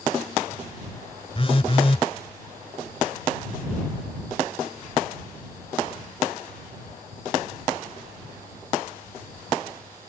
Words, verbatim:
(no speech)